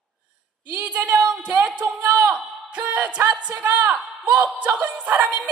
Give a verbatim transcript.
이재명 대통령 그 자체가 목적은 사람입니다.